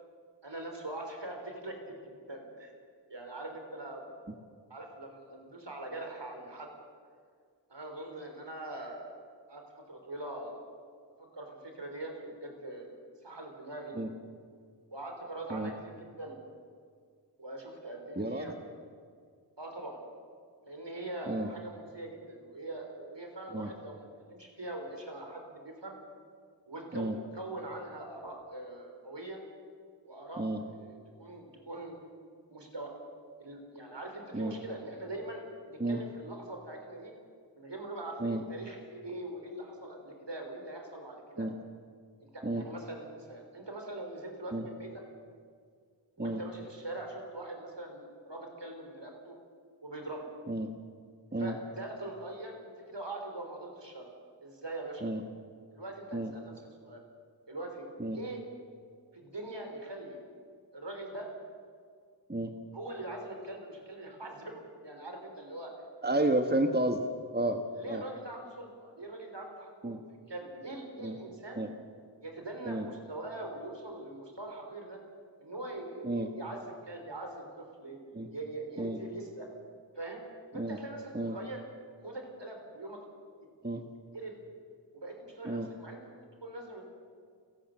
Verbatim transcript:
انا نفسه وقعت فيها قبل كده كتير جدا. يعني عارف انت، عارف لما تدوس على جرح عند حد. انا اظن ان انا قعدت فتره طويله افكر في الفكره ديت، وبجد سحلت دماغي، مم. وقعدت قرات عنها اه كتير جدا، وشفت قد ايه يا هي. راجل. اه طبعا. لان هي مم. حاجه مؤذيه جدا، وهي وهي فعلا مم. الواحد لو ما اتكلمش فيها وناقشها مع حد بيفهم، مم. وكون عنها اراء آه، قويه، واراء مم. آه، تكون تكون مستوى ال- يعني عارف انت، في مم. مشكله ان احنا دايما مم. بنتكلم في اللحظه بتاعتنا دي من غير ما نبقى عارفين مم. التاريخ فيه ايه، وايه اللي حصل قبل كده، وايه اللي هيحصل بعد كده. مم. انت مم. يعني مثلا ندي مثال، انت مثلا لو نزلت دلوقتي مم. من بيتك وانت مم. ماشي في الشارع، شفت واحد مثلا رابط كلب برقبته وبيضربه، مم. مم. فده تلقائيا انت كده وقعت جوه معضله الشر. ازاي يا باشا؟ مم. دلوقتي انت مم. هتسال نفسك سؤال، دلوقتي مم. ايه في الدنيا يخلي الراجل ده مم. هو اللي يعذب الكلب مش الكلب اللي يعذبه؟ يعني عارف انت اللي هو ليه؟ ايوه فهمت قصدك. اه ليه اه. الراجل ده عنده سلطه؟ ليه الراجل ده عنده مم. تحكم في الكلب؟ ليه ليه مم. الانسان مم. يتدنى مم. بمستواه ويوصل للمستوى الحقير ده، ان هو ي- مم. ي- يعذب كلب، يعذب طفل، ي- مم. ي- مم. يقتل، يسرق؟ فاهم؟ فانت مم. هتلاقي نفسك مم. تلقائيا مودك اتقلب، ويومك ات- ات- مم. اتقلب، وبقيت مش طايق مم. نفسك، مع ان انت ممكن تكون نازل